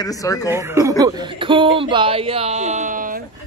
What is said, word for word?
In a circle. Kumbaya.